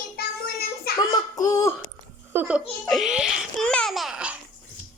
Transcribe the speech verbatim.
Mamaku. Mama.